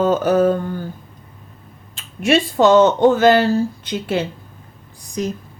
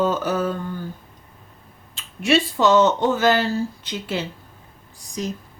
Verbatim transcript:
um juice for oven chicken. See,